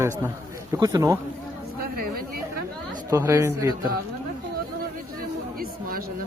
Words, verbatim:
Яку ціну? сто гривень літра. сто гривень літр. Холодного віджиму і смажена.